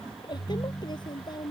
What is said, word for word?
Estamos presentando